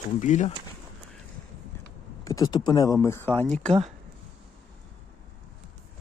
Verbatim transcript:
автомобіля. П'ятиступенева механіка.